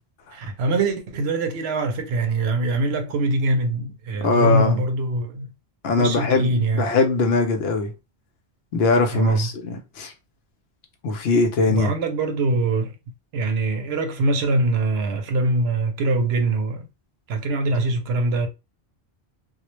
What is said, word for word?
ماجد الكدواني ده تقيل قوي على فكره، يعني يعمل يعمل لك كوميدي جامد، آه، دراما اه، برضو. انا وشه بحب تقيل يعني. بحب ماجد قوي، بيعرف اه. يمثل يعني. وفي ايه تاني يعني؟ وعندك برضو، يعني ايه رايك في مثلا آه، افلام آه، كيرة والجن و- بتاع كريم عبد العزيز والكلام ده؟